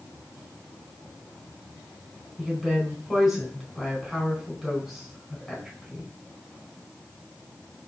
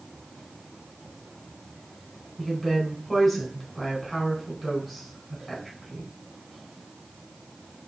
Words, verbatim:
He had been poisoned by a powerful dose of atropine.